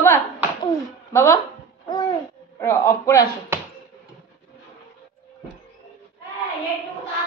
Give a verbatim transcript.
বাবা বাবা অফ করে আসো।